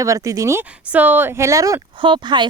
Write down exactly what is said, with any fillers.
ಬರ್ತಿದ್ದೀನಿ. So ಎಲ್ಲರೂ hope I